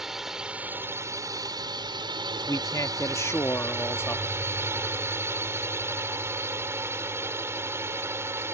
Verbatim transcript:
We can't get ashore also.